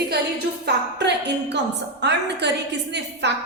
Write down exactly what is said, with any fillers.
basically जो factor incomes earn करी किसने,